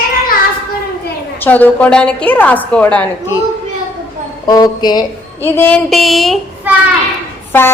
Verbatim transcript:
చదువుకోవడానికి, రాసుకోవడానికి. ఓకే, ఇదేంటి? ఫ్యాన్.